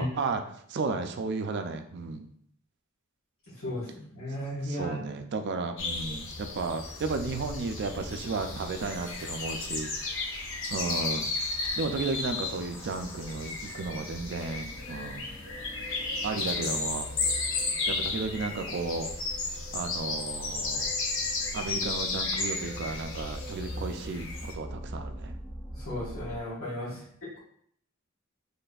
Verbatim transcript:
あ、そうだね、そういう派だね。うん。そうですね。いや、そうね。だから、うん、やっぱ、やっぱ日本にいるとやっぱ寿司は食べたいなって思うし、うん。でも時々なんかそういうジャンクに行くのも全然、うん、ありだけども、やっぱ時々なんかこう、あのーアメリカのジャンクフードというか、なんか時々恋しいことはたくさんあるね。そうですよね。わかります。結構